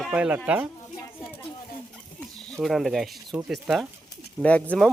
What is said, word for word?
రూపాయలట చూడండి గాయ్స్, చూపిస్తా. మ్యాక్సిమం